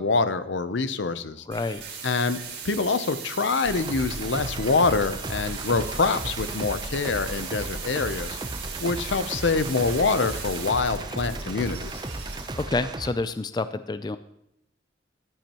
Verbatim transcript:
water or resources. Right. And people also try to use less water and grow crops with more care in desert areas, which helps save more water for wild plant communities. Okay, so there's some stuff that they're doing